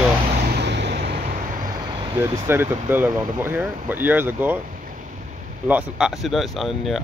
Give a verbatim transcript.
they decided to build a roundabout here, but years ago, lots of accidents and yeah,